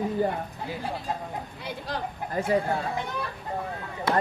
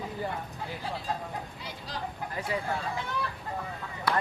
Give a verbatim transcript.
Iya. Ayo cekok. Ayo saya.